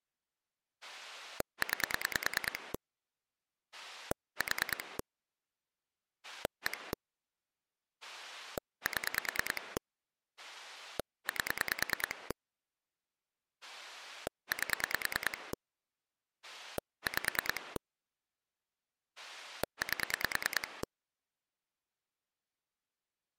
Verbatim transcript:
(no speech)